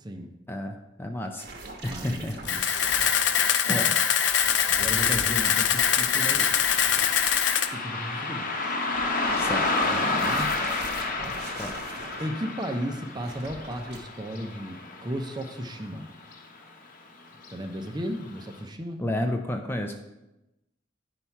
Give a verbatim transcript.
Sim. É, é massa. Ó, agora eu vou fazer certo. Em que país se passa a maior parte da história de Ghost of Tsushima? Você lembra desse aqui? Ghost of Tsushima? Lembro, conheço.